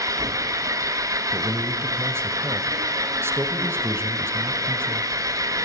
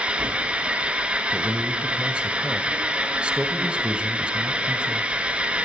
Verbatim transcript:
But when he departs the pub, Scorpio's vision is not complete.